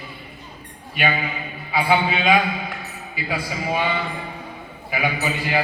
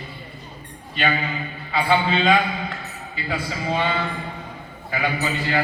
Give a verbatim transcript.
yang alhamdulillah kita semua dalam kondisi